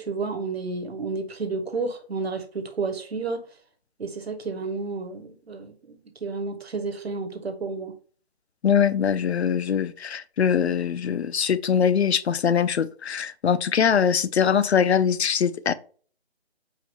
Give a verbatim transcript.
Tu vois, on est on est pris de court, on n'arrive plus trop à suivre et c'est ça qui est vraiment, heu heu, qui est vraiment très effrayant, en tout cas pour moi. Ouais, ouais, bah, je je je je suis de ton avis et je pense la même chose. Mais en tout cas, heu, c'était vraiment très agréable de discuter